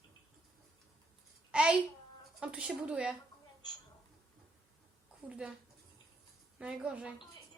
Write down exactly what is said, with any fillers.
Ej! On tu się buduje. Kurde. Najgorzej.